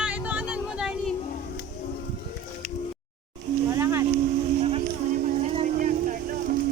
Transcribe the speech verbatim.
Ito, anan mo, Darlene. Wala ka.